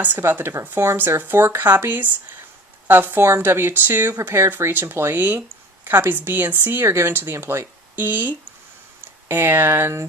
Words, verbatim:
ask about the different forms. There are four copies of Form W two prepared for each employee. Copies B and C are given to the employee, and